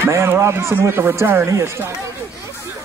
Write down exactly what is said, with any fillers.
Man Robinson with the return. He is